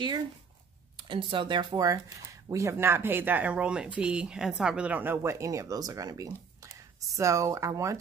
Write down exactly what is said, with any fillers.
year. And so therefore we have not paid that enrollment fee. And so I really don't know what any of those are going to be. So I want